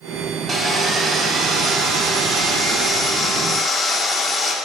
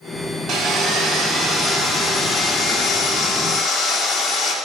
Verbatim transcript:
(no speech)